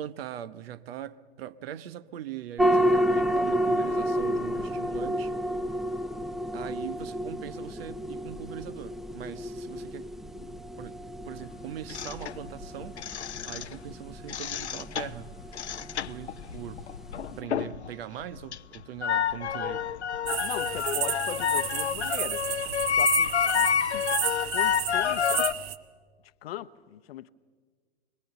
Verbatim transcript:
plantado, já está prestes a colher, e aí você quer aumentar a pulverização de um estimulante, aí você compensa você ir com um pulverizador. Mas se você quer, por, por exemplo, começar uma plantação, aí compensa você reduzir pela terra. Por, por aprender a pegar mais, ou eu estou enganado, estou muito leigo? Não, você pode fazer das duas maneiras. Só que condições de campo, a gente chama de